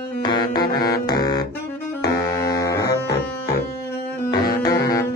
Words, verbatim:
(no speech)